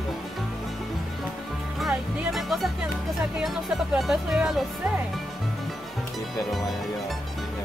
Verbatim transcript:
Ay, dígame cosas que, cosas que yo no sepa, pero todo eso yo ya lo sé. Sí, pero vaya yo.